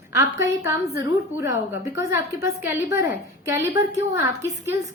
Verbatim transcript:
आपका ये काम जरूर पूरा होगा, बिकॉज आपके पास कैलिबर है। कैलिबर क्यों है? आपकी स्किल्स